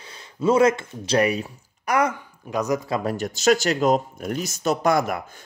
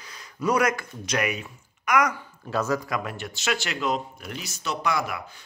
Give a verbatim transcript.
Nurek J. A gazetka będzie trzeciego listopada.